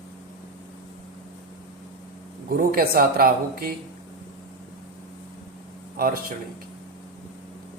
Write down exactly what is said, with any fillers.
गुरु के साथ राहु की और शनि की।